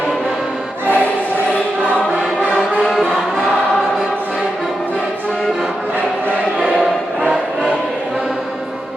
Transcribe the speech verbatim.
(no speech)